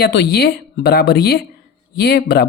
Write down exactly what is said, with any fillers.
या तो ये बराबर ये, ये बराबर